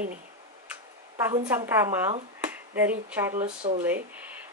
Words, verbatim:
Ini Tahun Sang Peramal dari Charles Soule.